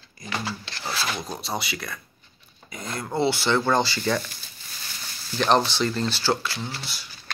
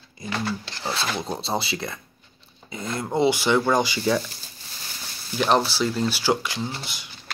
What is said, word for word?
Um, let's have a look what else you get. Um, also, what else you get? You get obviously the instructions.